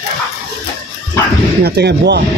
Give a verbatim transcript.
Nga tengah buah.